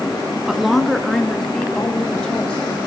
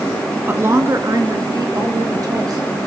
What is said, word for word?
But longer I repeat all the pulse.